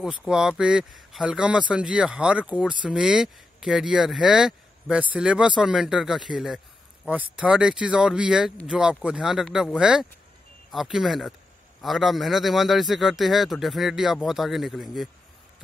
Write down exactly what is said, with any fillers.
उसको आप हल्का मत समझिए। हर कोर्स में कैरियर है, बस सिलेबस और मेंटर का खेल है। और थर्ड एक चीज़ और भी है जो आपको ध्यान रखना, वो है आपकी मेहनत। अगर आप मेहनत ईमानदारी से करते हैं तो डेफिनेटली आप बहुत आगे निकलेंगे।